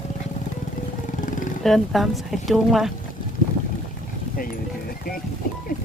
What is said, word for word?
เดินตามสายจูงมา